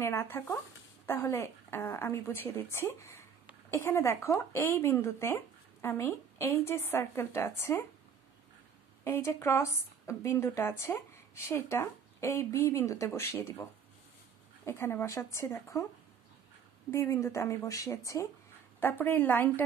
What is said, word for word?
না থাকো তাহলে আমি বুঝিয়ে দিচ্ছি। এখানে দেখো এই বিন্দুতে আমি এই যে সার্কেলটা আছে, এই যে ক্রস বিন্দুটা আছে, সেটা এই বি বিন্দুতে বসিয়ে দিব। এখানে বসাচ্ছি, দেখো বি বিন্দুতে আমি বসিয়েছি। তারপরে এই লাইনটা